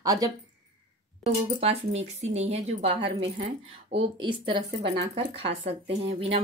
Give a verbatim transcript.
अब जब लोगों के पास मिक्सी नहीं है, जो बाहर में है, वो इस तरह से बनाकर खा सकते हैं बिना